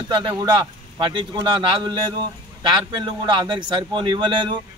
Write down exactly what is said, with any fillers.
అంటే కూడా పట్టించుకున్న నాదులు లేదు, టార్పెన్లు కూడా అందరికి సరిపోని ఇవ్వలేదు.